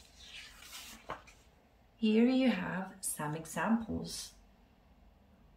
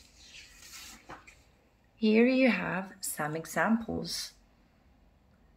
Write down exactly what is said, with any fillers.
Here you have some examples.